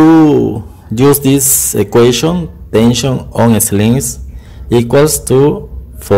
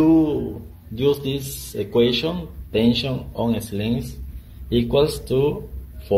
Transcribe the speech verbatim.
To use this equation, tension on slings equals to